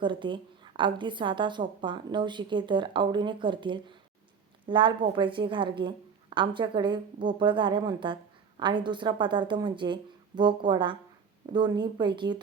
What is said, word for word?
करते. अगदी साधा सोप्पा, नवशिके तर आवडीने करतील. लाल भोपळ्याचे घारगे, आमच्याकडे भोपळघाऱ्या म्हणतात, आणि दुसरा पदार्थ म्हणजे भोकवडा. दोन्हीपैकी